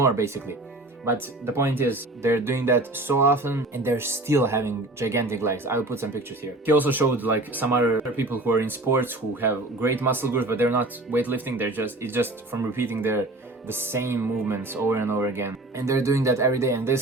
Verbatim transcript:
more basically. But the point is, they're doing that so often and they're still having gigantic legs. I'll put some pictures here. He also showed like some other people who are in sports who have great muscle groups, but they're not weightlifting. They're just, it's just from repeating their the same movements over and over again. And they're doing that every day. And this